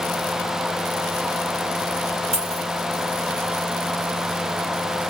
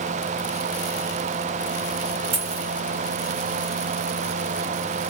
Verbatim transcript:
(no speech)